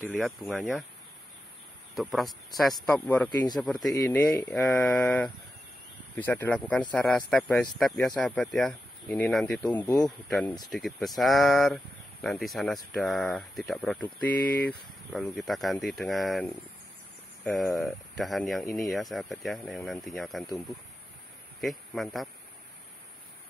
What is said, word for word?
dilihat bunganya. Untuk proses stop working seperti ini eh, bisa dilakukan secara step by step ya sahabat ya. Ini nanti tumbuh dan sedikit besar, nanti sana sudah tidak produktif, lalu kita ganti dengan eh, dahan yang ini ya sahabat ya, nah, yang nantinya akan tumbuh. Oke, mantap.